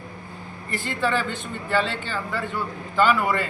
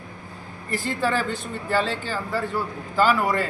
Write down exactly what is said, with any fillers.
इसी तरह विश्वविद्यालय के अंदर जो भुगतान हो रहे हैं